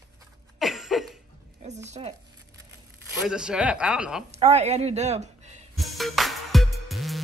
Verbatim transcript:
Where's the strap? Where's the strap? I don't know. All right, you gotta do the dub.